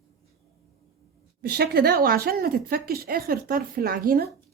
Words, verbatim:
بالشكل ده. وعشان ما تتفكش اخر طرف العجينة